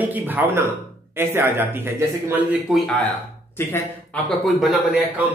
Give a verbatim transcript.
की भावना ऐसे आ जाती है। जैसे कि मान लीजिए कोई आया, ठीक है, आपका कोई बना बनाया काम